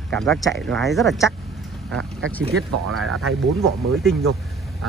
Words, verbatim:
Cảm giác chạy lái rất là chắc. À, các chi tiết vỏ này đã thay bốn vỏ mới tinh rồi. À,